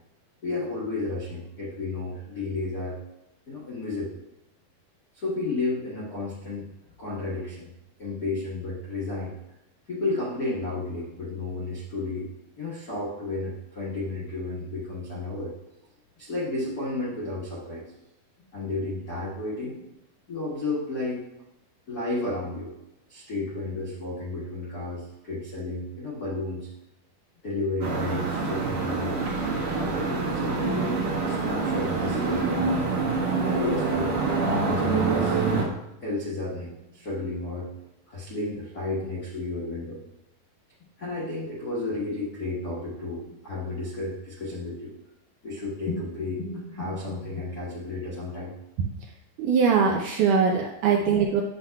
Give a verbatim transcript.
We are always rushing, yet we know delays are, you know, invisible. So we live in a constant contradiction, impatient but resigned. People complain loudly, but no one is truly, you know, shocked when a twenty minute driven becomes an hour. It's like disappointment without surprise. And during that waiting, you observe like life around you. Street vendors walking between cars, kids selling, you know, balloons, delivery drivers waiting in line. It's a snapshot of the city, not just of someone else is earning, struggling, or hustling right next to your window. And I think it was a really great topic to have the discuss- discussion with you. We should take a break, have something, and catch up later sometime. Yeah, sure. I think it was